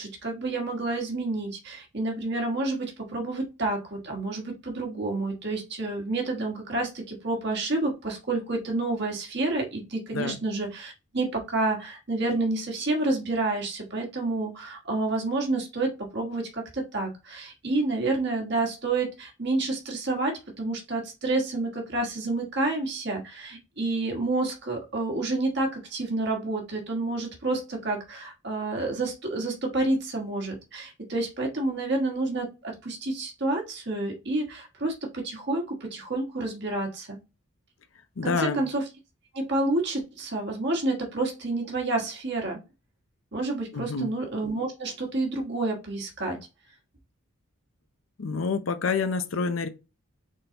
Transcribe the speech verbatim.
как бы я могла изменить. И, например, а может быть, попробовать так вот, а может быть, по-другому. И то есть э, методом как раз-таки проб и ошибок, поскольку это новая сфера, и ты, Да. конечно же, в ней пока, наверное, не совсем разбираешься, поэтому, а, возможно, стоит попробовать как-то так. И, наверное, да, стоит меньше стрессовать, потому что от стресса мы как раз и замыкаемся, и мозг э, уже не так активно работает, он может просто как а, засту застопориться может. И то есть поэтому, наверно, нужно от отпустить ситуацию и просто потихоньку потихоньку разбираться. В конце Да. концов, если не получится, возможно, это просто и не твоя сфера. Может быть, просто Мгм. ну э, можно что-то и другое поискать. Ну, пока я настроена